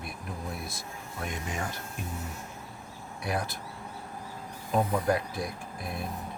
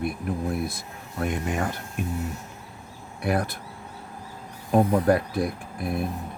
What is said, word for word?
noise. I am out in out on my back deck, and